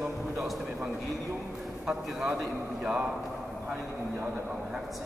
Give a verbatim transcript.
Brüder aus dem Evangelium hat gerade im Jahr, im heiligen Jahr der Barmherzigkeit